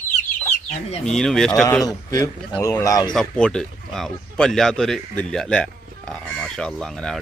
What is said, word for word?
മീനും വേസ്റ്റൊക്കെ ഉപ്പ് സപ്പോർട്ട് ആ ഉപ്പല്ലാത്തൊരു ഇതില്ല അല്ലേ? ആ മാഷാ അല്ലാഹ് അങ്ങനെ